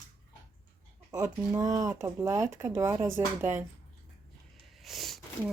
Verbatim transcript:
Одна таблетка два рази в день.